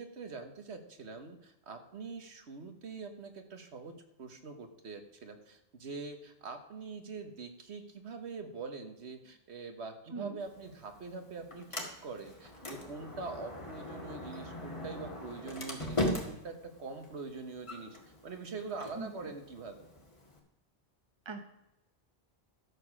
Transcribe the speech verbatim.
ক্ষেত্রে জানতে চাচ্ছিলাম, আপনি শুরুতেই আপনাকে একটা সহজ প্রশ্ন করতে যাচ্ছিলাম যে, আপনি যে দেখে কিভাবে বলেন যে এ বা হুম, কিভাবে আপনি ধাপে, ধাপে আপনি ঠিক করেন যে কোনটা অপ্রয়োজনীয় জিনিস, কোনটাই বা প্রয়োজনীয় জিনিস, কোনটা একটা কম প্রয়োজনীয় জিনিস? মানে বিষয়গুলো হুম, আলাদা করেন কিভাবে? আ